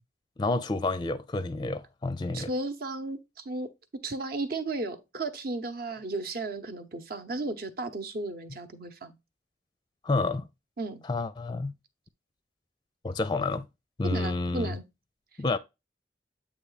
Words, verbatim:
然后厨房也有，客厅也有，房间也有。厨房通厨房一定会有，客厅的话，有些人可能不放，但是我觉得大多数的人家都会放。哼，嗯，它，我这好难哦。不难不嗯，难，不然